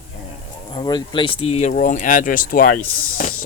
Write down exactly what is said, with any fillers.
I already placed the wrong address twice.